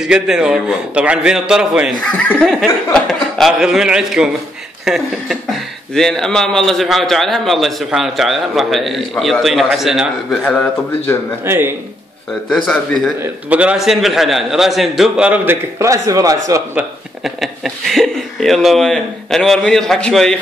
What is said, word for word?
جدا. أيوة. طبعا بين الطرف وين اخذ من عندكم. زين امام الله سبحانه وتعالى هم الله سبحانه وتعالى راح يعطينا حسنات بالحلال يطب لي الجنه. اي فتسعد بها. بقى راسين بالحلال، راسين دب ارفدك راس براس والله. يلا انوار من يضحك شوي.